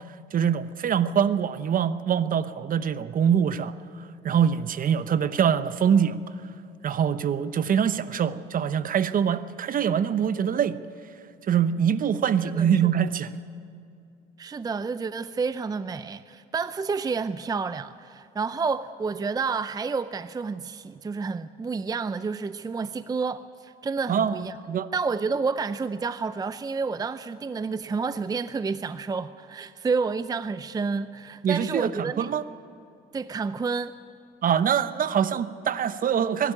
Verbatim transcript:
就这种非常宽广、一望望不到头的这种公路上，然后眼前有特别漂亮的风景，然后就就非常享受，就好像开车完开车也完全不会觉得累，就是移步换景的那种感觉。是的，就觉得非常的美。班夫确实也很漂亮。然后我觉得还有感受很奇，就是很不一样的，就是去墨西哥，真的很不一样。哦、但我觉得我感受比较好，主要是因为我当时订的那个全包酒店特别享受，所以我印象很深。你是去了坎昆吗？对，坎昆。啊，那那好像大家所有我看。